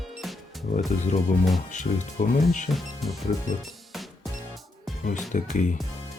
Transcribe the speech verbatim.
Давайте зробимо шрифт поменше, наприклад, ось такий.